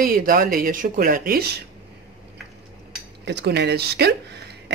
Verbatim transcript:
بيضه اللي هي شوكولا غيش كتكون على هذا الشكل.